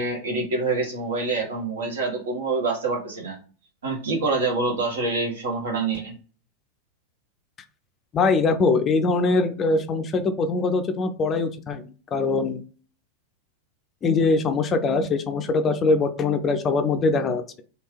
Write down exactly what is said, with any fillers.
Addicted হয়ে গেছি মোবাইলে, এখন মোবাইল ছাড়া তো কোনোভাবে বাঁচতে পারতেছি না। এখন কি করা যায় বলো তো আসলে এই সমস্যাটা নিয়ে? ভাই দেখো, এই ধরনের আহ, সমস্যায় তো প্রথম কথা হচ্ছে তোমার পড়াই উচিত হয়নি। কারণ এই যে সমস্যাটা, সেই সমস্যাটা তো আসলে বর্তমানে প্রায় সবার মধ্যেই দেখা যাচ্ছে।